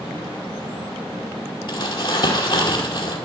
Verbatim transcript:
(no speech)